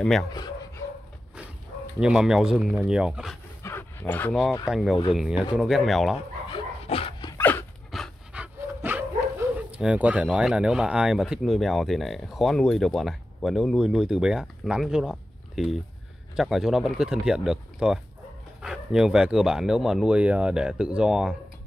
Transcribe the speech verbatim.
mèo, nhưng mà mèo rừng là nhiều. À, chúng nó canh mèo rừng thì chúng nó ghét mèo lắm. Nên có thể nói là nếu mà ai mà thích nuôi mèo thì lại khó nuôi được bọn này. Và nếu nuôi nuôi từ bé, nắn chỗ đó thì chắc là chỗ nó vẫn cứ thân thiện được thôi. Nhưng về cơ bản nếu mà nuôi để tự do